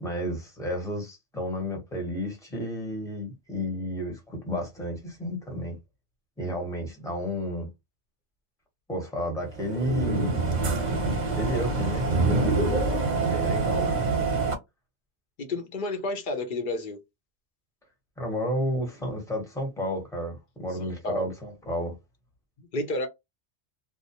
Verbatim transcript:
Mas essas estão na minha playlist e, e eu escuto bastante, assim, também. E realmente dá um... Posso falar daquele... Aquele eu também. E tu, tu mora em qual estado aqui do Brasil? Cara, eu moro no São- estado de São Paulo, cara. Eu moro no São litoral Paulo. de São Paulo. Litoral.